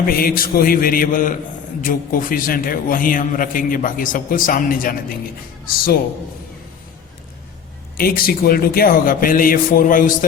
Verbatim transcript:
X को ही variable जो coefficient है वहीं हम रखेंगे, बाकी सबको सामने जाने देंगे। सो एक्स इक्वल टू क्या होगा, पहले ये फोर वाई उस